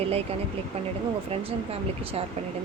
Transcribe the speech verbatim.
Bell ஐக்கானை click பண்ணிவிடுங்க. உங்கள் ஃப்ரெண்ட்ஸ் அண்ட் ஃபேமிலிக்கு ஷேர் பண்ணிவிடுங்க.